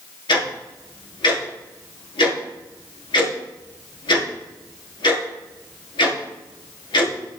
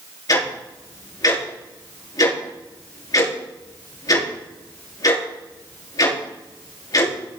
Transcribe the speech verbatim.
(no speech)